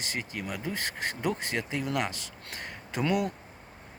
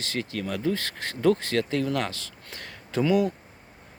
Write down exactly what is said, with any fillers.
святім, а Дух Святий в нас. Тому